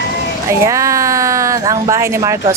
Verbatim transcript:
Ayan, ang bahay ni Marcos.